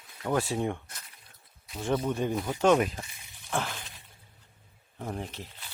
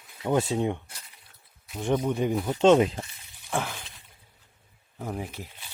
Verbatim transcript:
осінню вже буде він готовий. А, он який.